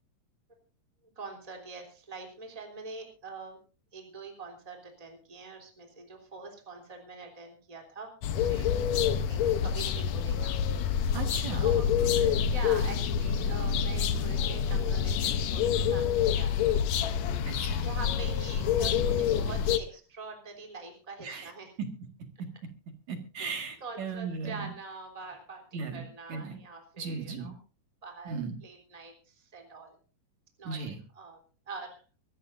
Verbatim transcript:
Concert, yes, life में शायद मैंने अ, एक दो ही कॉन्सर्ट अटेंड किए हैं, और उसमें से जो फर्स्ट कॉन्सर्ट मैंने अटेंड किया था, उसे कभी नहीं भूलूँगी। अच्छा, ओके। या एक्चुअली मैं थोड़े-से कन्वर्सेशन के साथ किया है। अच्छा। वहाँ पे ये बहुत ही एक्स्ट्राऑर्डिनरी लाइफ का हिस्सा है। कॉन्सर्ट अ, जाना, बाहर पार्टी करेक्ट, करना, करेक्ट। या फिर जी, यू जी। नो बाहर हुँ, late nights and all, not ji. Our